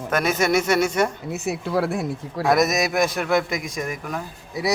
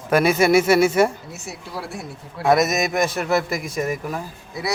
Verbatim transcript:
তা নিচে নিচে নিচে নিচে একটু পরে দেখেন কি করে। আরে যে এই প্রেসার পাইপটা কিসের এই কোনা?